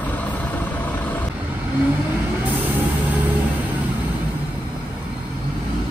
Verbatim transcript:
(no speech)